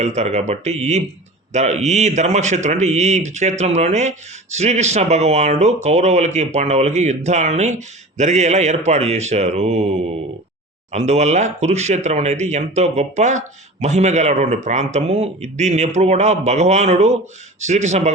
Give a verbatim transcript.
వెళ్తారు కాబట్టి ఈ ఈ ధర్మక్షేత్రం అంటే ఈ క్షేత్రంలోనే శ్రీకృష్ణ భగవానుడు కౌరవులకి పాండవులకి యుద్ధాలని జరిగేలా ఏర్పాటు చేశారు. అందువల్ల కురుక్షేత్రం అనేది ఎంతో గొప్ప మహిమ గలటువంటి ప్రాంతము. దీన్ని ఎప్పుడు కూడా భగవానుడు శ్రీకృష్ణ